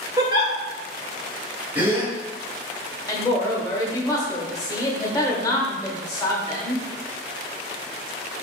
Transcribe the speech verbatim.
And moreover, if you must go to sea, it had better not have been to Southend.